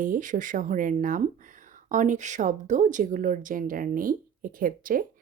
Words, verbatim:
শহরের নাম, অনেক শব্দ যেগুলোর জেন্ডার নেই, এক্ষেত্রে